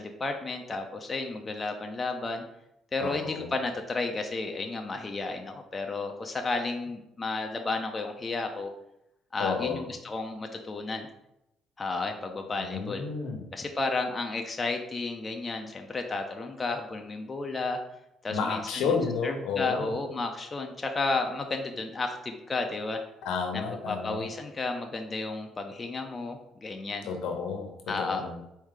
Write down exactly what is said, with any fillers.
department tapos ayun maglalaban-laban. Pero hindi ko pa Oo. nata-try kasi ayun nga mahiyain ako. Pero kung sakaling malabanan ko yung hiya ko, ah, yun yung Oo. gusto kong matutunan. Oo, yung pagba-volleyball. Hmm. Kasi parang ang exciting ganyan, siyempre tatalon ka, habulin mo yung bola, tapos minsan Maaksyon 'no? magse-serve ka, Oo. oo, maaksyon. Tsaka maganda dun active ka 'di ba? Tama, tama. Napagpapawisan ka, maganda yung paghinga mo, ganyan. Totoo, Oo. totoo.